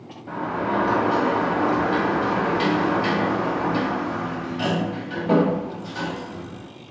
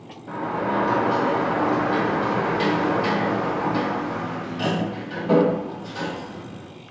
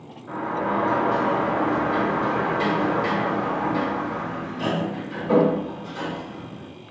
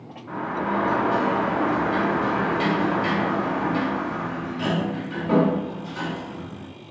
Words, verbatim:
(no speech)